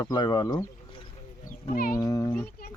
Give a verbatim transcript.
supply వాళ్ళు